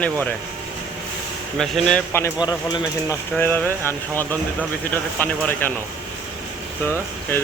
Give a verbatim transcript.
পানি পড়ে মেশিনে পানি পড়ার ফলে মেশিন নষ্ট হয়ে যাবে আর সমাধান দিতে হবে বিষয়টাতে পানি পড়ে কেন। তো